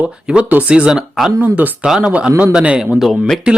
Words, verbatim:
ಇವತ್ತು ಸೀಸನ್ ಹನ್ನೊಂದು ಸ್ಥಾನ ಹನ್ನೊಂದನೇ ಒಂದು ಮೆಟ್ಟಿಲ